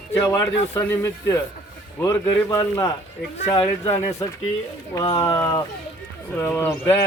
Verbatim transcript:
च्या वाढदिवसानिमित्त गोरगरिबांना एक शाळेत जाण्यासाठी बॅग